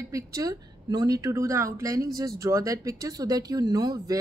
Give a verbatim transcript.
picture, no need to do the outlining, just draw that picture so that you know where